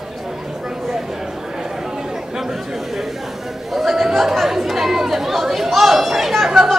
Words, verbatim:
Number two. Looks like they both have technical difficulty. Oh, turning that robot.